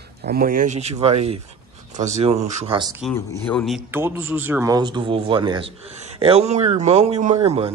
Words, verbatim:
Amanhã a gente vai fazer um churrasquinho e reunir todos os irmãos do vovô Anésio. É um irmão e uma irmã.